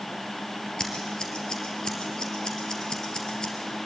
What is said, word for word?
(no speech)